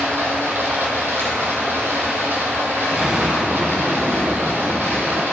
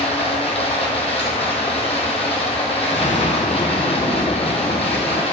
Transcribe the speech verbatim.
(no speech)